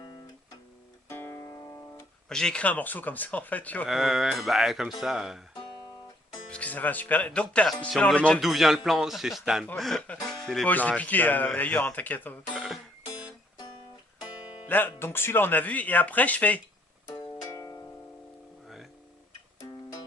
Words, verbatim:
J'ai écrit un morceau comme ça en fait, tu vois. Euh, ouais, bah comme ça. Euh... Parce que ça va super. Donc t'as. Si on me demande d'où vient le plan, c'est Stan. Ouais. C'est les oh, plans. Je l'ai piqué euh, ailleurs, hein, t'inquiète. Là, donc celui-là on a vu, et après je fais.